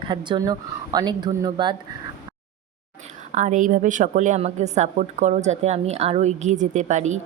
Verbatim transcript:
দেখার জন্য অনেক ধন্যবাদ। আর এইভাবে সকলে আমাকে সাপোর্ট করো যাতে আমি আরও এগিয়ে যেতে পারি।